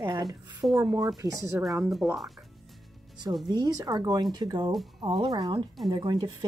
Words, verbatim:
add four more pieces around the block. So these are going to go all around, and they're going to fit